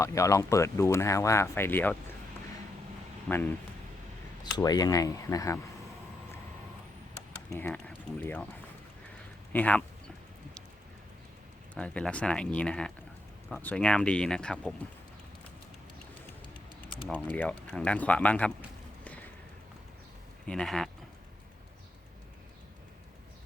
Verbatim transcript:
เดี๋ยวลองเปิดดูนะฮะว่าไฟเลี้ยวมันสวยยังไงนะครับนี่ฮะผมเลี้ยวนี่ครับก็เป็นลักษณะอย่างนี้นะฮะก็สวยงามดีนะครับผมลองเลี้ยวทางด้านขวาบ้างครับนี่นะฮะ